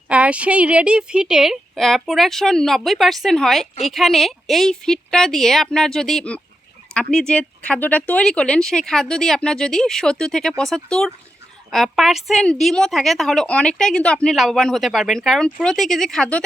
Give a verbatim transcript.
সেই রেডি ফিটের প্রোডাকশন নব্বই পার্সেন্ট হয়। এখানে এই ফিটটা দিয়ে আপনার যদি আপনি যে খাদ্যটা তৈরি করলেন সেই খাদ্য দিয়ে আপনার যদি সত্তর থেকে পঁচাত্তর পার্সেন্ট ডিমও থাকে তাহলে অনেকটাই কিন্তু আপনি লাভবান হতে পারবেন, কারণ প্রতি কেজি খাদ্য